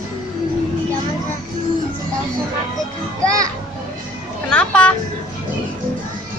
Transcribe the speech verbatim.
Jangan kasih tahu sama aku juga. Kenapa?